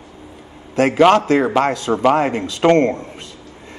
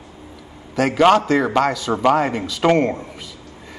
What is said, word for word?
They got there by surviving storms.